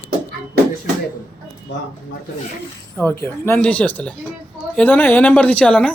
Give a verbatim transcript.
Okay నేను తీసేస్తలే. ఏదైనా ఏ number తీసేయాలన్నా?